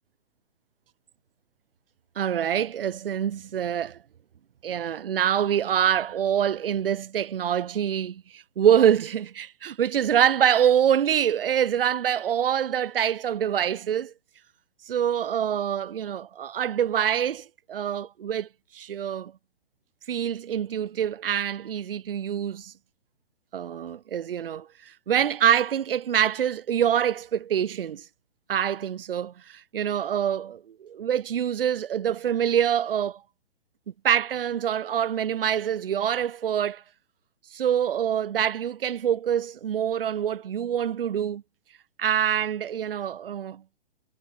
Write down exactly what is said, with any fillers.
All right. Uh, since uh, yeah, now we are all in this technology world, which is run by only is run by all the types of devices. So uh, you know, a a device uh, which uh, feels intuitive and easy to use uh, is, you know, when I think it matches your expectations. I think so. You know, uh, which uses the familiar uh, patterns, or or minimizes your effort, so uh, that you can focus more on what you want to do. And you know, uh,